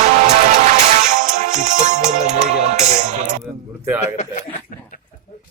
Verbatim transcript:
ಇಪ್ಪತ್ಮೂರನೇ ಹೇಗೆ ಅಂತಾರೆ ಗುರುತೇ ಆಗುತ್ತೆ.